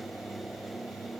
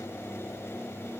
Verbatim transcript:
(no speech)